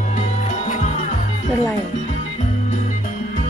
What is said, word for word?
เป็นไร